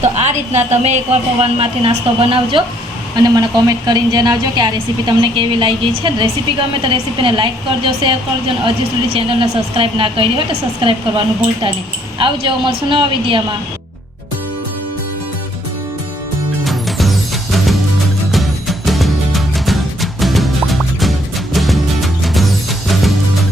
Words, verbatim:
તો આ રીતના તમે એકવાર પૌવામાંથી નાસ્તો બનાવજો અને મને કોમેન્ટ કરીને જણાવજો કે આ રેસીપી તમને કેવી લાગી છે. રેસીપી ગમે તો રેસીપીને લાઇક કરજો, શેર કરજો અને હજી સુધી ચેનલને સબસ્ક્રાઈબ ના કરી હોય તો સબસ્ક્રાઈબ કરવાનું ભૂલતા નહીં. આવજો, મળશું નવા વિડીયોમાં.